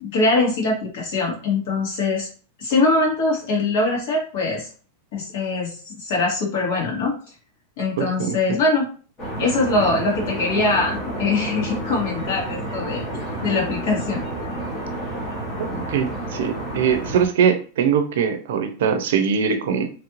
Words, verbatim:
crear en sí la aplicación. Entonces, si en un momento él logra hacer, pues es, es, será súper bueno, ¿no? Entonces, bueno, eso es lo, lo que te quería eh, comentar, esto de, de la aplicación. Ok, sí. Eh, ¿sabes qué? Tengo que ahorita seguir con